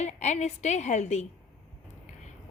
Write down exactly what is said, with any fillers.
and stay healthy.